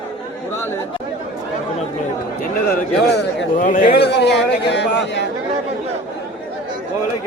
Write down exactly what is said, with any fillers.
என்ன